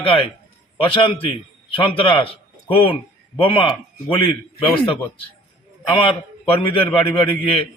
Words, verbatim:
এলাকায় অশান্তি, সন্ত্রাস, খুন, বোমা, গুলির ব্যবস্থা করছে। আমার কর্মীদের বাড়ি বাড়ি গিয়ে